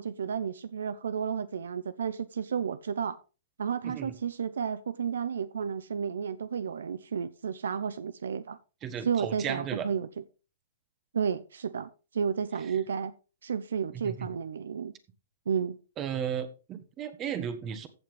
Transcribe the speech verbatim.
就觉得你是不是喝多了或怎样子，但是其实我知道。然后他说，嗯，其实，在富春江那一块儿呢，是每年都会有人去自杀或什么之类的，就是所以我投江，在想对吧？会不会有这，对，是的，所以我在想应该是不是有这方面的原因，嗯。呃，因为因为你你说